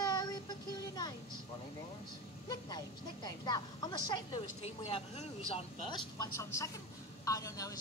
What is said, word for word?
Very peculiar names. Funny names? Nicknames, nicknames. Now, on the Saint Louis team, we have Who's on first. What's on second? I don't know.